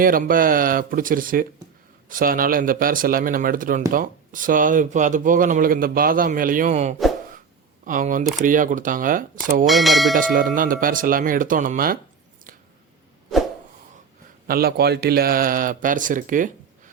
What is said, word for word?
ரொம்ப பிடிச்சிருச்சு. ஸோ அதனால் இந்த பேர்ஸ் எல்லாமே நம்ம எடுத்துகிட்டு வந்துட்டோம். ஸோ அது இப்போ அது போக நம்மளுக்கு இந்த பாதாம் மேலேயும் அவங்க வந்து ஃப்ரீயாக கொடுத்தாங்க. ஸோ ஓஎம்ஆர் பீட்டாஸில் இருந்தால் அந்த பேர்ஸ் எல்லாமே எடுத்தோம். நம்ம நல்ல குவாலிட்டியில் பேர்ஸ் இருக்குது.